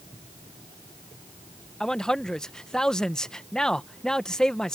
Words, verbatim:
I want hundreds, thousands, now, now to save myself.